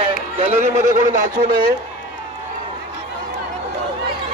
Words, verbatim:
गॅलरीमध्ये कोणी नाचू नये.